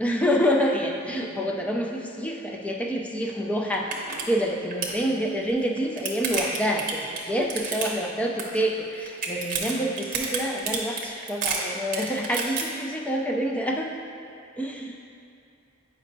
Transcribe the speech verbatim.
يعني هو طالما في فسيخ يا تاكلي فسيخ ملوحه كده، لكن الرنجه الرنجه دي في ايام لوحدها كده تتشوح لوحدها وتتاكل، لكن جنب الفسيخ لا ده الوحش طبعا. حد يشوف فسيخ ياكل رنجه؟